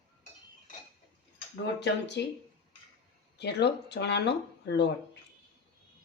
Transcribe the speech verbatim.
દોઢ ચમચી જેટલો ચણાનો લોટ,